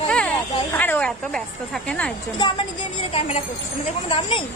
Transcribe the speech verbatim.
হ্যাঁ, আর ও এত ব্যস্ত থাকে না, এর জন্য আমরা নিজে নিজের ক্যামেরা করছি, আমাদের কোনো দাম নেই।